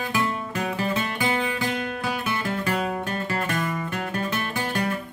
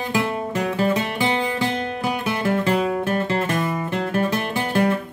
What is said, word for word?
(no speech)